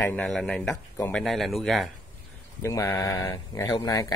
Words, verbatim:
Này là nền đất, còn bên đây là nuôi gà. Nhưng mà ngày hôm nay cả